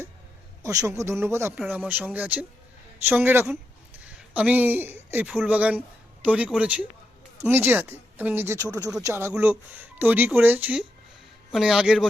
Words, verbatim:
অসংখ্য ধন্যবাদ, আপনারা আমার সঙ্গে আছেন, সঙ্গে রাখুন। আমি এই ফুল বাগান তৈরি করেছি নিজে হাতে, আমি নিজে ছোট ছোট চারাগুলো তৈরি করেছি, মানে আগের বছর